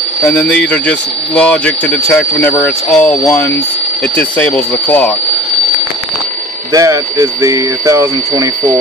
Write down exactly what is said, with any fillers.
and then these are just logic to detect whenever it's all ones, it disables the clock. That is the one thousand twenty-four.